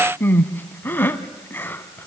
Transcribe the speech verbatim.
(no speech)